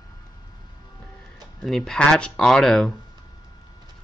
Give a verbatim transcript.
And the patch auto